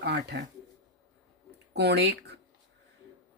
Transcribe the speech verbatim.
आठ है। कोण एक